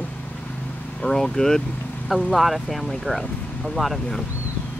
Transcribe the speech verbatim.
are all good? A lot of family growth. A lot of yeah.